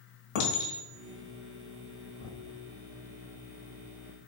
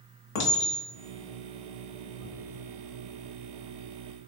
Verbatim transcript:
(no speech)